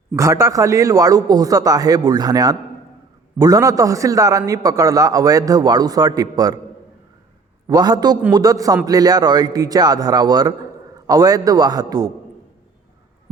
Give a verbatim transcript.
घाटाखालील वाळू पोहोचत आहे बुलढाण्यात. बुलढाणा तहसीलदारांनी पकडला अवैध वाळूचा टिप्पर. वाहतूक मुदत संपलेल्या रॉयल्टीच्या आधारावर अवैध वाहतूक.